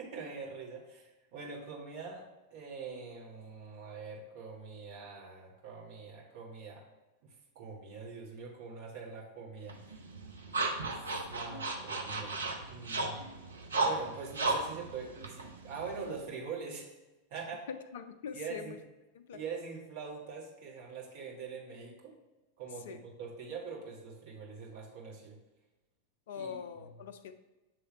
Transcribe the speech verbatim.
Me dio risa. Bueno, comida. eh, a ver, comida, comida, comida. Uf, comida, Dios mío, ¿cómo no hacer la comida? Uf, la comida. No. Bueno, pues no sé si se puede. Si- Ah, bueno, los frijoles. También Iba a sí, muy decir, simple. iba a decir flautas, que son las que venden en México, como Sí. tipo tortilla, pero pues los frijoles es más conocido. Y O, o los fideos.